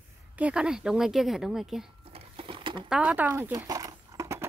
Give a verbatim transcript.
Kia con này, đụng ngoài kia kìa, đụng ngoài kia. Đụng to to ngoài kia.